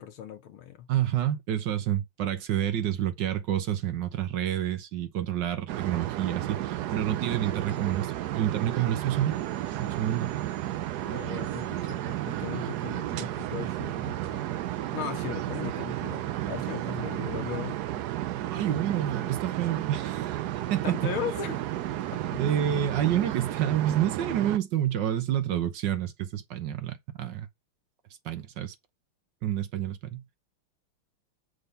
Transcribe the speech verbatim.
persona promedio. Ajá, eso hacen para acceder y desbloquear cosas en otras redes y controlar tecnología, así. Pero no tienen internet como nuestro. El internet como nuestro son, son- No, sí, lo tengo, lo tengo. No, sí, lo tengo, lo veo. Ay, bueno, está feo. ¿Tan feos? Eh, hay uno que está, pues, no sé, no me gustó mucho. Oh, es la traducción, es que es española a España, ¿sabes? Un español a España.